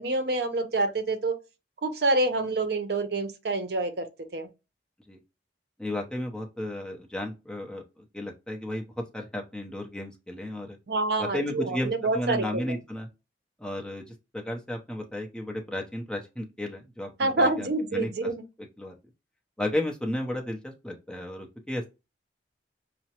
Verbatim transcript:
गर्मियों में हम लोग जाते थे तो खूब सारे हम लोग इंडोर गेम्स का एन्जॉय करते थे। जी। नहीं, वाक़ई में बहुत अ, जान अ अ, के लगता है कि भई बहुत सारे आपने इंडोर गेम्स खेले हैं और हाँ, वाक़ई में जी कुछ हाँ, गेम्स हमने का तो बहुत मैंने सारे नाम ही खेले नहीं हैं। सुना। और जिस प्रकार से आपने बताया कि बड़े प्राचीन-प्राचीन खेल हैं, जो आपने हाँ, बताया हाँ, कि जी, आपकी जी, नानी जी। खास तौर पे खिलवाती थी। वाक़ई में सुनने में बड़ा दिलचस्प लगता है और क्योंकि